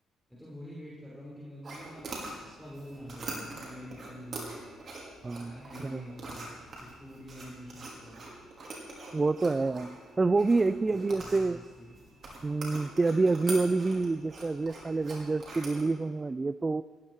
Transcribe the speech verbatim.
मैं तो वही वेट कर रहा हूँ कि मतलब इसका वो ना वो तो है पर वो भी है कि अभी ऐसे कि अभी अगली वाली भी जैसे अगले साल एवेंजर्स की रिलीज होने वाली है तो